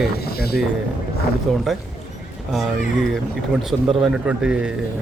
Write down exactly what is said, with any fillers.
అది నడుతూ ఉంటాయి. ఇది ఇటువంటి సుందరమైనటువంటి